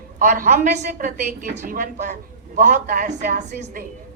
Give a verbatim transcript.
और हम में से प्रत्येक के जीवन पर बहुत ऐसे आशीष दे।